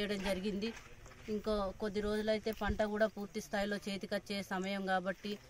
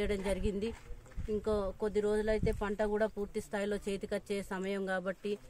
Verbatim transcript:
చేయడం జరిగింది. ఇంకో కొద్ది రోజులైతే పంట కూడా పూర్తి స్థాయిలో చేతికొచ్చే సమయం కాబట్టి